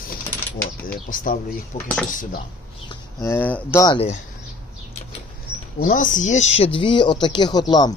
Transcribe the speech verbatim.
От, поставлю їх поки що сюди. Е, далі. У нас є ще дві отаких от лампи.